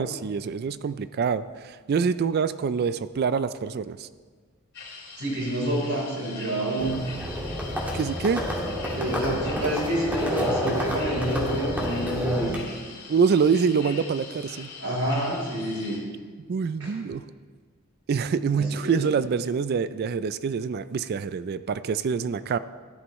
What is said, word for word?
Sí, eso, eso es complicado. Yo sé si tú jugabas con lo de soplar a las personas. Sí, que si no sopla, se lo lleva a uno. ¿Que sí qué? Que si no sopla es que si te lo vas a pegar y no, uno también lo sabe. Uno se lo dice y lo manda para la cárcel. Ajá, sí, sí, sí. Uy, no. Y muy curioso las versiones de, de ajedrez que se hacen, a- es que de ajedrez, de parqués que se hacen acá.